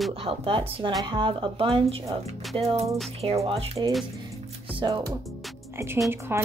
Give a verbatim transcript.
help that. So then I have a bunch of Bill's hair wash days. So I change content